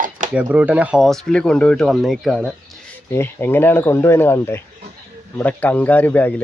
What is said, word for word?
ഗബ്രൂട്ടനെ ഹോസ്പിറ്റലിൽ കൊണ്ടുപോയിട്ട് വന്നേക്കാണ്. ഏ എങ്ങനെയാണ് കൊണ്ടുപോയെന്ന് കാണട്ടെ. നമ്മുടെ കങ്കാരു ബാഗിൽ